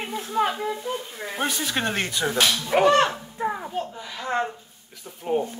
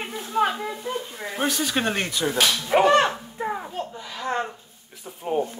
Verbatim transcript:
This might be a bedroom. Where's this going to lead to then? Oh! Damn! What the hell? It's the floor.